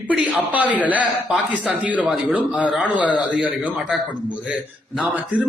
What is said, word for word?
இப்படி அப்பாவிகளை பாகிஸ்தான் தீவிரவாதிகளும் ராணுவ அதிகாரிகளும் அட்டாக் பண்ணும்போது நாம திரும்ப